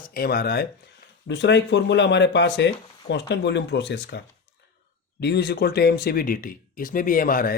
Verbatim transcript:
M R आई। दूसरा एक formula हमारे पास है कांस्टेंट वॉल्यूम प्रोसेस का, D you is equal to M C B D T, इसमें भी एम आ रहा है।